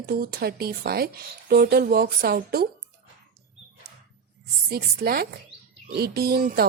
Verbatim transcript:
two thirty-five. Total works out to six lakh eighteen thousand.